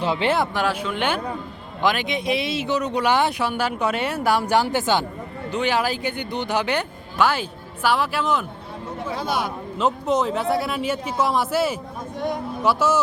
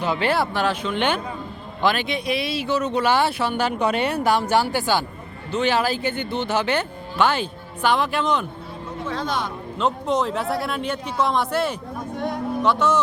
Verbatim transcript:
হবে আপনারা শুনলেন। অনেকে এই গরুগুলা সন্ধান করেন, দাম জানতে চান। দুই আড়াই কেজি দুধ হবে। ভাই চাওয়া কেমন? নব্বই। বেচা কেনার নিয়ত কি কম আছে? কত?